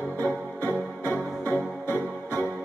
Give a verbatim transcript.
(no speech)